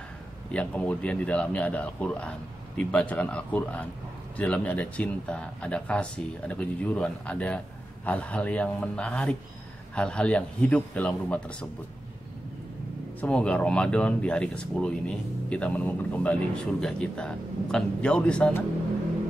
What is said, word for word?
yang kemudian di dalamnya ada Al-Quran, dibacakan Al-Quran, di dalamnya ada cinta, ada kasih, ada kejujuran, ada hal-hal yang menarik, hal-hal yang hidup dalam rumah tersebut. Semoga Ramadan di hari ke sepuluh ini kita menemukan kembali surga kita, bukan jauh di sana,